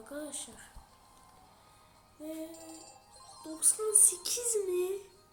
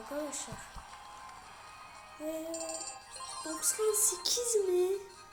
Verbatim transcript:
Arkadaşlar. Ve doksan sekiz mi?